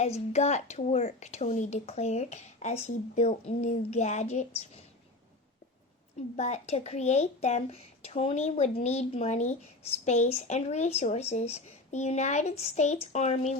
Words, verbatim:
has got to work, Tony declared as he built new gadgets. But to create them, Tony would need money, space, and resources. The United States Army